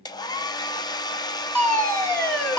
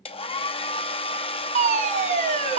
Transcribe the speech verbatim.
(no speech)